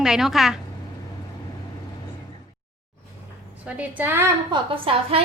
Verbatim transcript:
ไหนเนาะค่ะสวัสดีจ้ามาขอกับสาวไทย